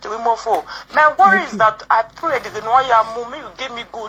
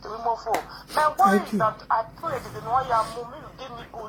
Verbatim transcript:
We more for. My worry is that I pray that the no ya mommy you give me good